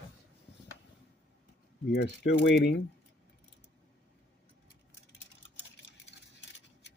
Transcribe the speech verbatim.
We are still waiting.